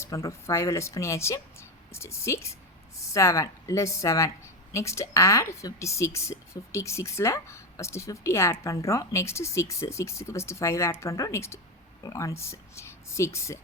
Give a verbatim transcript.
பண்ணுறோம். ஃபைவை லெஸ் பண்ணியாச்சு. Next six seven less seven. Next add fifty six. Fifty சிக்ஸில் ஃபஸ்ட்டு ஃபிஃப்டி ஆட் பண்ணுறோம். நெக்ஸ்ட்டு சிக்ஸு சிக்ஸுக்கு ஃபஸ்ட்டு ஃபைவ் ஆட் பண்ணுறோம். Next once six